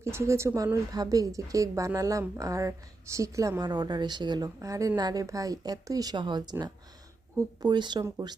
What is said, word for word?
কিছু কিছু মানুষ ভাবে যে কেক বানালাম আর শিখলাম আর অর্ডার এসে গেল। আরে না রে ভাই, এতই সহজ না, খুব পরিশ্রম করছি।